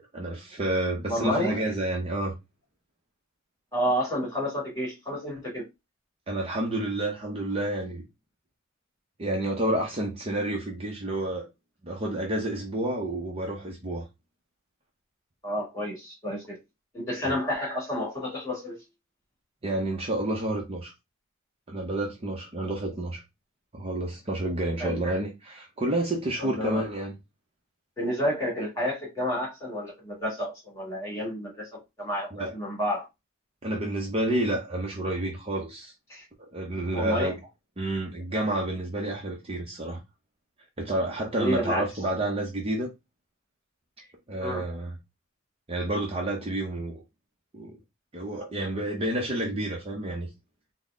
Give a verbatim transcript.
انا في بس انا في والله. الاجازه يعني اه. اه، اصلا بتخلص وقت الجيش، بتخلص امتى كده؟ انا الحمد لله الحمد لله يعني، يعني يعتبر احسن سيناريو في الجيش اللي هو باخد اجازه اسبوع وبروح اسبوع. اه، كويس كويس جدا. انت السنه بتاعتك اصلا المفروض هتخلص امتى؟ يعني ان شاء الله شهر اتناشر. انا بدات اتناشر، انا دفعه اتناشر، هخلص اتناشر الجاي ان شاء حلو. الله يعني. كلها ست شهور طب كمان يعني. بالنسبه لك كانت الحياه في الجامعه احسن ولا في المدرسه اصلا، ولا ايام المدرسه والجامعه لا، قريبين من بعض؟ انا بالنسبه لي لا، مش قريبين خالص. ال- والله. مم، الجامعه بالنسبه لي احلى بكتير الصراحه. اتع- حتى لما ليه اتعرفت بالعكس؟ بعدها على ناس جديده، امم. آه، يعني برضو اتعلقت بيهم و... و... و- يعني بق- بقينا شله كبيره، فاهم يعني.